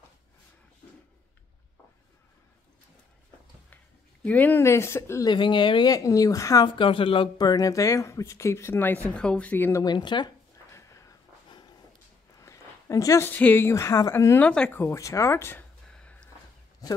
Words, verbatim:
You're in this living area and you have got a log burner there, which keeps it nice and cozy in the winter. And just here you have another courtyard. So